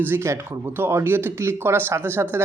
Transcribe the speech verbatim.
Music add করব। তো অডিওতে click করার সাথে সাথে